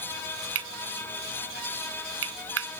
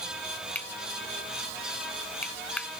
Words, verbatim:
(no speech)